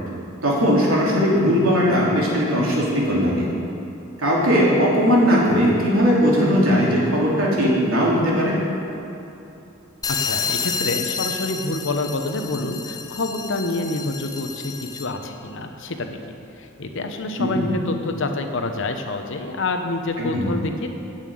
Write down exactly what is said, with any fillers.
তখন সরাসরি ভুল বলাটা বেশ খানিকটা অস্বস্তিকর লাগে। কাউকে অপমান না করে কিভাবে বোঝানো যায় যে খবরটা ঠিক নাও হতে পারে? আচ্ছা, এক্ষেত্রে সরাসরি ভুল বলার বদলে বলুন, খবরটা নিয়ে নির্ভরযোগ্য উৎসে কিছু আছে কিনা সেটা দেখি। এতে আসলে সবাই মিলে তথ্য যাচাই করা যায় সহজে, আর নিজের কৌতূহল দেখিয়ে